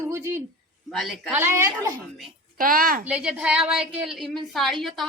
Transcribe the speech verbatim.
वाले का ले जे धया वाए के इमें साड़ी है